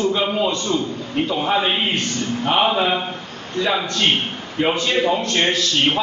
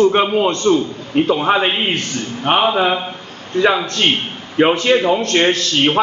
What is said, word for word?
跟默数，你懂它的意思，然后呢就这样记。有些同学喜欢。